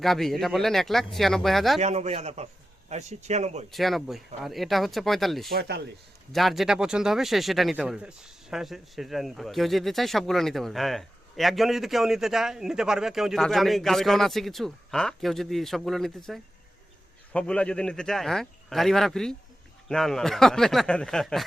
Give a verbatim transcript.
গাভী এটা বললেন এক লাখ ছিয়ানব্বই হাজার ছিয়ানব্বই হাজার পাঁচশো ছিয়ানব্বই ছিয়ানব্বই আর এটা হচ্ছে পঁয়তাল্লিশ পঁয়তাল্লিশ যার যেটা পছন্দ হবে সে সেটা নিতে পারবে সেটা নিতে পারবে কেউ যদি চায় সবগুলো নিতে পারবে হ্যাঁ একজনে যদি কেউ নিতে চায় নিতে পারবে কেউ যদি আমি ডিসকাউন্ট আছে কিছু হ্যাঁ কেউ যদি সবগুলো নিতে চায় সবগুলো যদি নিতে চায় হ্যাঁ গাড়ি ভাড়া ফ্রি না না